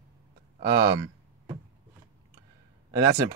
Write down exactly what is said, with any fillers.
Um, and that's important.